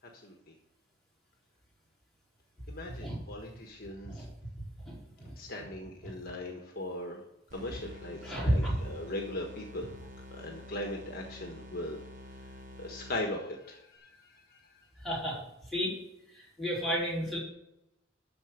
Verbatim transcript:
Absolutely. Imagine politicians standing in line for commercial flights like uh, regular people, and climate action will uh, skyrocket. See, we are fighting.